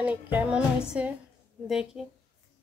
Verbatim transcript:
মানে কেমন হয়েছে দেখি।